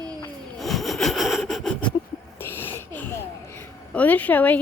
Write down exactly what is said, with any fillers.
ওদের সবাই